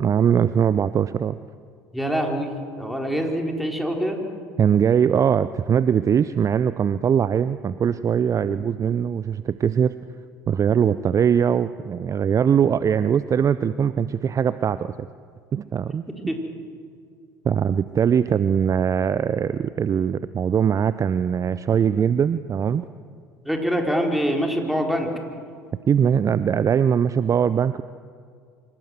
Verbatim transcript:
عام ألفين وأربعتاشر اه. يا لهوي، هو الاجهزه دي بتعيش قوي كده؟ كان جايب اه التليفونات دي بتعيش، مع انه كان مطلع عينه، كان كل شويه يبوظ منه وشاشه تتكسر ويغير له بطاريه و... يعني غير له آه، يعني بص تقريبا التليفون ما كانش فيه حاجه بتاعته اساسا. تمام؟ فبالتالي كان آه، الموضوع معاه كان آه، شيق جدا. تمام. غير كده كمان بيمشي بباور بانك. اكيد ما- دا- دايما ماشي باور بانك.